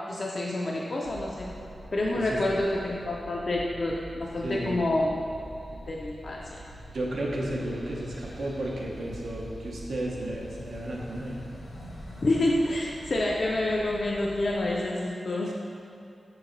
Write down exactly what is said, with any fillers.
quizás se hizo mariposa, no sé. Pero es un sí. recuerdo que es bastante, bastante sí. como de mi infancia. Yo creo que seguro que se escapó porque pensó que ustedes se le van a comer. ¿Será que me vengo comiendo tierra y se asustó?